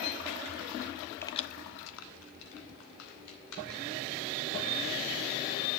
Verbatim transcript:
(no speech)